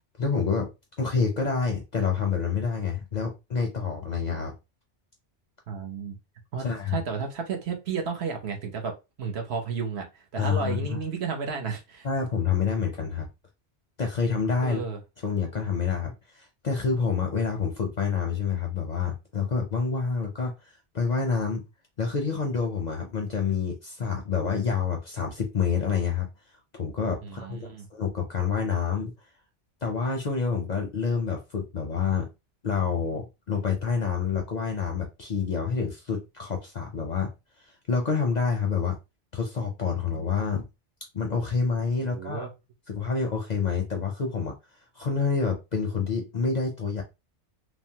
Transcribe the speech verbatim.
แล้วผมก็แบบโอเคก็ได้แต่เราทำแบบนั้นไม่ได้ไงแล้วไงต่ออะไรเงี้ยครับอ่าเพราะใช่ครับใช่แต่ว่าถ้าถ้าพี่ถ้าพี่จะต้องขยับไงถึงจะแบบมึงจะพอพยุงอ่ะแต่อ่ถ้าลอยนิ่างๆพี่ก็ทำไม่ได้นะใช่ผมทำไม่ได้เหมือนกันครับแต่เคยทำได้เออช่วงเนี้ยก็ทำไม่ได้ครับแต่คือผมอะเวลาผมฝึกว่ายน้ำใช่ไหมครับแบบว่าเราก็แบบว่างๆแล้วก็ไปว่ายน้ำแล้วคือที่คอนโดผมอะครับมันจะมีสระแบบว่ายาวแบบสามสิบเมตรอะไรเงี้ยครับ ผมก็แบบอืค่อนข้างจะสมนุกกับการว่ายน้ำแต่ว่าช่วงนี้ผมก็เริ่มแบบฝึกแบบว่าเราลงไปใต้น้ำแล้วก็ว่ายน้ำแบบทีเดียวให้ถึงสุดขอบสระแบบว่าเราก็ทำได้ครับแบบว่าทดสอบปอดของเราว่ามันโอเคไหมแล้วก็โหสุขภาพยังโอเคไหมแต่ว่าคือผมอ่ะค่อนข้างที่แบบเป็นคนที่ไม่ได้ตัวใหญ่